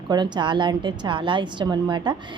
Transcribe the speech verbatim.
కూడా చాలా అంటే చాలా ఇష్టం అనమాట.